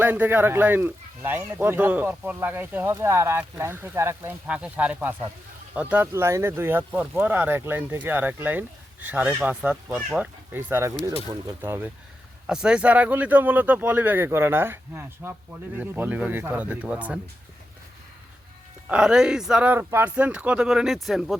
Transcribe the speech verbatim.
Line থেকে আরেক line লাইনে দুই হাত পর পর লাগাইতে হবে আর এক লাইন থেকে আরেক লাইন ফাঁকে সাড়ে পাঁচ হাত, অর্থাৎ লাইনে দুই হাত পর পর আর এক লাইন থেকে আরেক লাইন সাড়ে পাঁচ হাত পর পর এই চারাগুলি রোপণ করতে হবে। আচ্ছা, এই চারাগুলি তো মূলত পলি ব্যাগে করা না? হ্যাঁ, সব পলি ব্যাগে পলি ব্যাগে করা, দেখতে পাচ্ছেন। আর এই চারার পার্সেন্ট কত করে নিচ্ছেন?